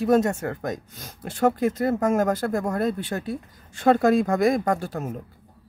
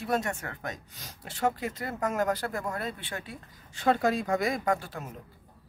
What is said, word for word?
জীবনযাত্রার উপায়। সব ক্ষেত্রে বাংলা ভাষা ব্যবহারের বিষয়টি সরকারিভাবে বাধ্যতামূলক।